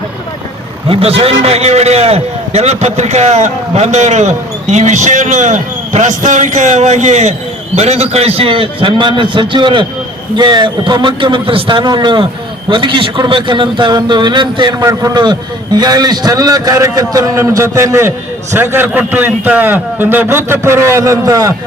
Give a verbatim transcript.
ಈ ಬಸವನ ಬಾಗೇವಾಡಿಯ ಎಲ್ಲ ಪತ್ರಿಕಾ ಬಾಂಧವರು ಈ ವಿಷಯವನ್ನು ಪ್ರಾಸ್ತಾವಿಕವಾಗಿ ಬರೆದು ಕಳಿಸಿ ಸನ್ಮಾನ್ಯ ಸಚಿವರಿಗೆ ಉಪಮುಖ್ಯಮಂತ್ರಿ ಸ್ಥಾನವನ್ನು ಒದಗಿಸಿಕೊಡ್ಬೇಕನ್ನಂತ ಒಂದು ವಿನಂತಿಯನ್ನು ಮಾಡಿಕೊಂಡು ಈಗಾಗಲೇ ಇಷ್ಟೆಲ್ಲ ಕಾರ್ಯಕರ್ತರು ನಮ್ಮ ಜೊತೆಯಲ್ಲಿ ಸಹಕಾರ ಕೊಟ್ಟು ಇಂಥ ಒಂದು ಅಭೂತಪೂರ್ವವಾದಂತ